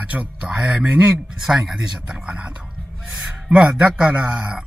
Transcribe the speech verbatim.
ちょっと早めにサインが出ちゃったのかなと。まあ、だから、